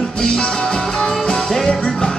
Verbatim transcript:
Everybody